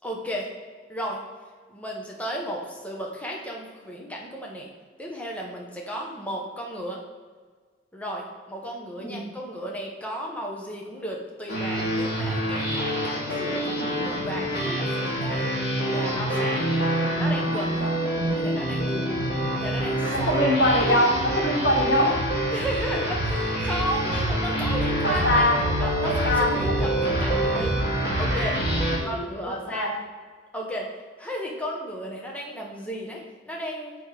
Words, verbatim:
Ok, rồi, mình sẽ tới một sự vật khác trong viễn cảnh của mình nè. Tiếp theo là mình sẽ có một con ngựa. Rồi, một con ngựa nha. Con ngựa này có màu gì cũng được, tùy bạn. Tùy bạn và nó đang quần thôi, hay là nó đang hay là nó đang không liên quan gì đâu, không liên quan gì đâu. Không, nó có liên quan à, nó xa. Ok, con ngựa ở xa. Ok, thế thì con ngựa này nó đang làm gì đấy? Nó đang